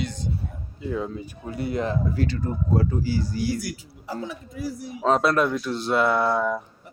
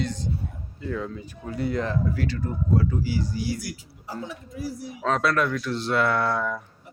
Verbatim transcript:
Wamechukulia vitu tu kwa tu easy easy. Wanapenda vitu za